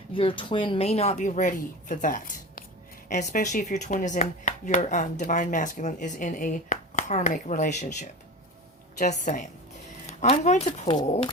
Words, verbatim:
your twin may not be ready for that. And especially if your twin is in, your um, Divine Masculine is in a karmic relationship. Just saying. I'm going to pull